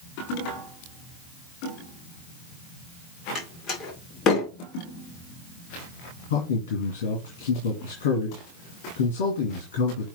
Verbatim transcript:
Talking to himself to keep up his courage, consulting his compass